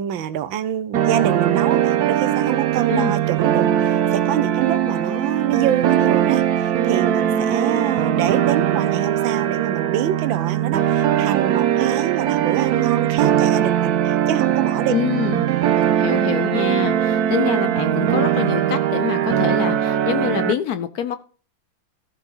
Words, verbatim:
Mà đồ ăn gia đình mình nấu đôi khi sẽ hông có cân đo chuẩn được, sẽ có những cái lúc mà nó nó dư, nó thừa ra thì mình sẽ để đến qua ngày hôm sau để mà mình biến cái đồ ăn đó đó thành một cái, gọi là, bữa ăn ngon khác cho gia đình mình, chứ hông có bỏ đi. Ừm, hiểu, hiểu nha. Tính ra là bạn cũng có rất là nhiều cách để mà có thể là, giống như là, biến thành một cái món